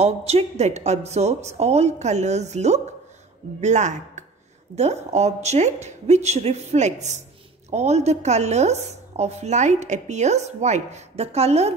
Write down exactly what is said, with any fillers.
object that absorbs all colors look black. The object which reflects all the colors of light appears white. The color